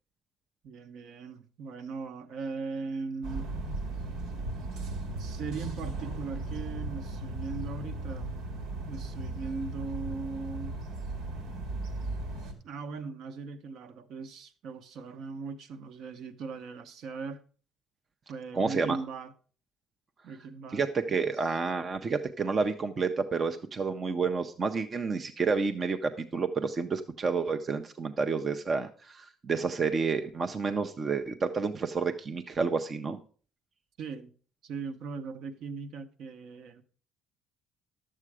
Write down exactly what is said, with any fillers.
Bien, bien. Bueno, em, serie en particular que me estoy viendo ahorita, me estoy viendo. Ah, bueno, una serie que la verdad pues me gustó verme mucho, no sé si tú la llegaste a ver, fue ¿Cómo se Breaking llama? Bad. Breaking Bad, Fíjate que, es. ah, fíjate que no la vi completa, pero he escuchado muy buenos, más bien ni siquiera vi medio capítulo, pero siempre he escuchado excelentes comentarios de esa, de esa serie. Más o menos de- trata de un profesor de química, algo así, ¿no? Sí, sí, un profesor de química que